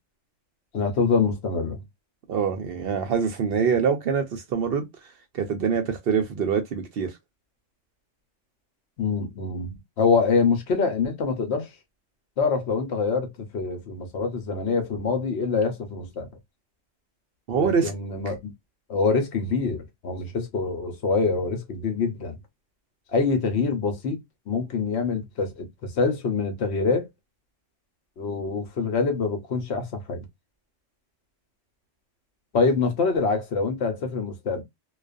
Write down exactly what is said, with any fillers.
انا هتفضل مستمرة. اه يعني انا حاسس ان هي لو كانت استمرت كانت الدنيا تختلف دلوقتي بكتير. مم. مم. هو هي المشكلة ان انت ما تقدرش تعرف لو انت غيرت في في المسارات الزمنية في الماضي ايه اللي هيحصل في المستقبل. وهو ريسك. لكن ما هو ريسك كبير، هو مش ريسك صغير، هو ريسك كبير جدا. اي تغيير بسيط ممكن يعمل تس- تسلسل من التغييرات، وفي الغالب ما بتكونش احسن حاجة. طيب نفترض العكس، لو انت هتسافر المستقبل